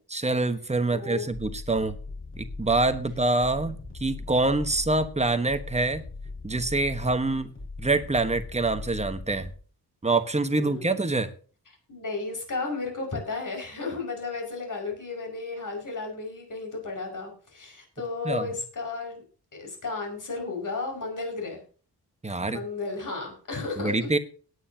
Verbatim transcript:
चल फिर मैं तेरे से पूछता हूँ। एक बात बता कि कौन सा प्लैनेट है जिसे हम रेड प्लैनेट के नाम से जानते हैं। मैं ऑप्शंस भी दूं क्या तुझे? नहीं, इसका मेरे को पता है। मतलब ऐसे लगा लो कि ये मैंने हाल फिलहाल में ही कहीं तो पढ़ा था। अच्छा। तो इसका इसका आंसर होगा मंगल ग्रह। यार, मंगल, हाँ। बड़ी तेज